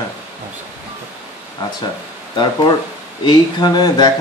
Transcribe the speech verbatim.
আচ্ছা, তারপর এইখানে দেখা